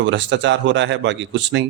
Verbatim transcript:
भ्रष्टाचार हो रहा है, बाकी कुछ नहीं।